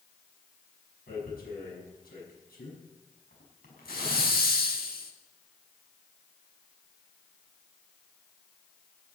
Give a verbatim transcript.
Paper tearing, take two.